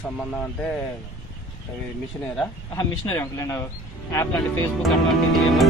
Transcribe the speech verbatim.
సంబంధం అంటే మిషనరీరా? Machinery uncle. And app అంటే ఫేస్బుక్ అటువంటిది